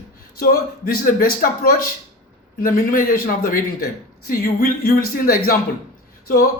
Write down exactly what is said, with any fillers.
So this is the best approach in the minimization of the waiting time. See, you will you will see in the example. So